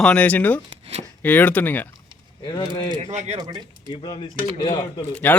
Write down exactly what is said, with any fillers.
on వేసిండు ఏడుతుండు ఇంకా